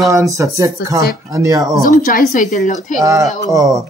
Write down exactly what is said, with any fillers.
An subject ka ania o. Zoom try soi tel lo the o.